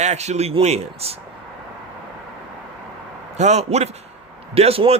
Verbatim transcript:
actually wins? Huh? What if that's one